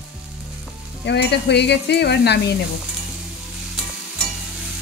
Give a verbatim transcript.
এবার এটা হয়ে গেছে, এবার নামিয়ে নেব।